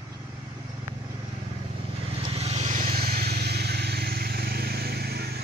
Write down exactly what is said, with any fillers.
(no speech)